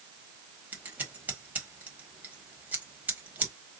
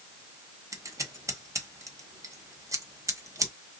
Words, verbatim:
(no speech)